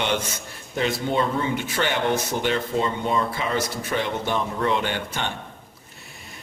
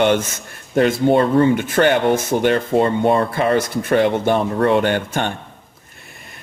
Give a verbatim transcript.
because there's more room to travel, so therefore more cars can travel down the road at a time.